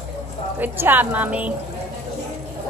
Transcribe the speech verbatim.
Good job, Mommy.